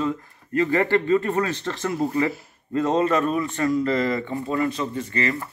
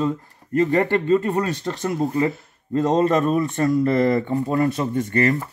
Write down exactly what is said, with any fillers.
you get a beautiful instruction booklet with all the rules and uh, components of this game.